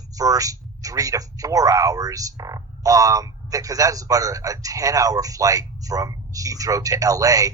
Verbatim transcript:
first three to four hours, um, because that is about a, a ten-hour flight from Heathrow to L A,